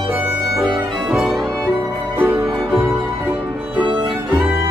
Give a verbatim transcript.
(no speech)